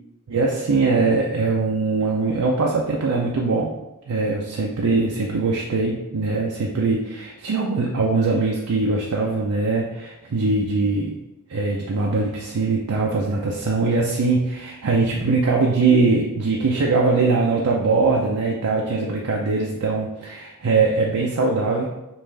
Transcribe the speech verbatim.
E assim, é, é um, é um, é um passatempo, né, muito bom. É, eu sempre, sempre gostei, né? Sempre tinha alguns, alguns amigos que gostavam, né, de, de, é, de tomar banho de piscina e tal, fazer natação. E assim, a gente brincava de, de quem chegava ali na, na outra borda, né, e tal, tinha as brincadeiras. Então, é, é bem saudável.